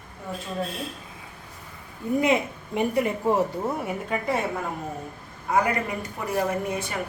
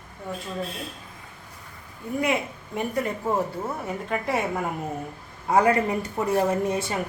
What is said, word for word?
చూడండి, ఇన్నే మెంతులు ఎక్కువ వద్దు, ఎందుకంటే మనము ఆల్రెడీ మెంతి పొడి అవన్నీ వేసాం